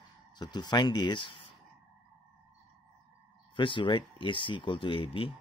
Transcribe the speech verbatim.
So to find this, first you write A C equal to A B.